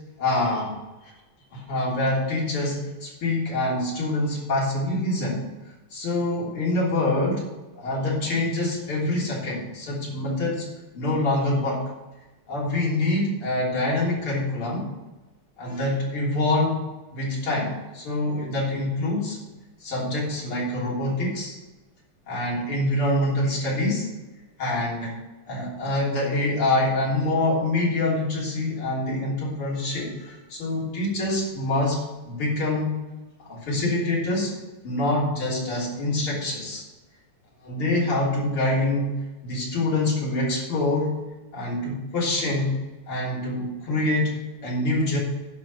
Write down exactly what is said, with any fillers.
uh, uh, where teachers speak and students passively listen. So, in a world uh, that changes every second, such methods no longer work. Uh, we need a dynamic curriculum uh, that evolve with time. So that includes subjects like robotics and environmental studies and uh, uh, the A I and more media literacy and the entrepreneurship. So teachers must become uh, facilitators, not just as instructors. They have to guide the students to explore and to question and to create a new generation